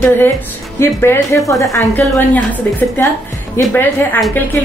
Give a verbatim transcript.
है ये बेल्ट है फॉर द एंकल वन, यहाँ से देख सकते हैं आप ये बेल्ट है एंकल के लिए।